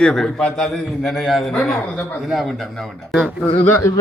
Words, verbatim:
போய் பார்த்தாலே நீ நினையாது. என்ன வேண்டாம் என்ன வேண்டாம்.